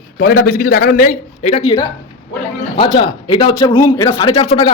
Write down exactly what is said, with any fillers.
Toilet আর বেশি কিছু দেখানোর নেই। এটা কি এটা? আচ্ছা এটা হচ্ছে রুম, এটা সাড়ে চারশো টাকা।